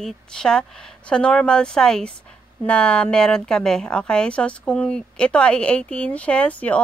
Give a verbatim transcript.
siya sa normal size na meron kami. Okay? So, kung ito ay eighteen inches, yung